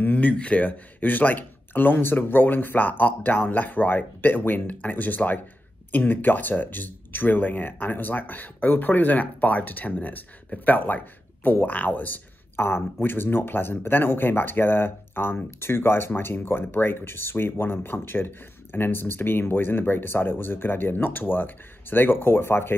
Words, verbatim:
nuclear. It was just like a long sort of rolling flat, up, down, left, right, bit of wind, and it was just like in the gutter, just drilling it. And it was like, it probably was only like five to ten minutes, but it felt like four hours, um, which was not pleasant. But then it all came back together. Um, two guys from my team got in the brake, which was sweet. One of them punctured. And then some Slovenian boys in the brake decided it was a good idea not to work. So they got caught at five K